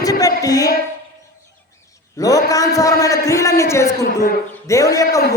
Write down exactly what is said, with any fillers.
పెట్టి లోకానుసారమైన క్రియలన్నీ చేసుకుంటూ దేవుని యొక్క